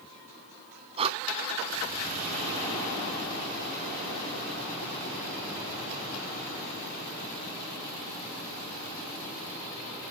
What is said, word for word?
(no speech)